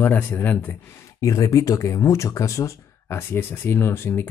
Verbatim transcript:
hacia adelante. Y repito que en muchos casos, así es, así nos indica